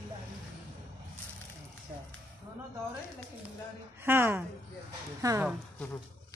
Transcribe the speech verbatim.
अच्छा दोनों दौरे लेकिन हाँ हाँ